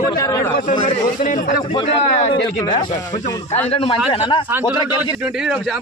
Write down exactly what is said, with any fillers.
మంచిగా